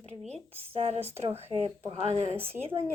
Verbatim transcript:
Привіт! Зараз трохи погане освітлення.